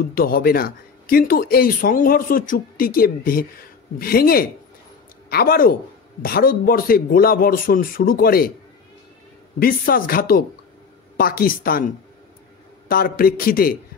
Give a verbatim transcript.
যুদ্ধ হবে না, কিন্তু এই সংঘর্ষ চুক্তিকে ভেঙে আবারও ভারতবর্ষে গোলাবর্ষণ শুরু করে বিশ্বাসঘাতক পাকিস্তান। তার প্রেক্ষিতে